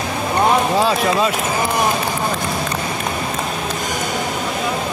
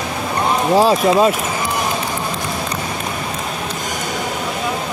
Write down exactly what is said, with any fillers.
Yavaş yavaş.